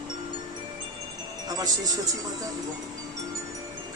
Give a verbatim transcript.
আমার সেই সচিবতা এবং